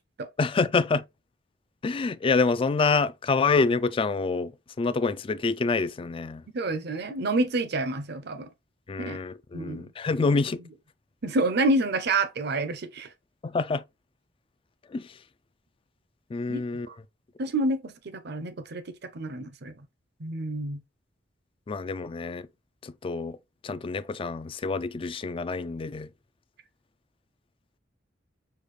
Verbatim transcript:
いや、でもそんな可愛い猫ちゃんをそんなとこに連れて行けないですよね。そうですよね。飲みついちゃいますよ、多分。うね。ん、ううん。ん。飲み。そう、何すんだ、シャーって言われるし。うね、ん。私も猫好きだから猫連れて行きたくなるな、それは。うん。まあでもね、ちょっと、ちゃんと猫ちゃん世話できる自信がないんで、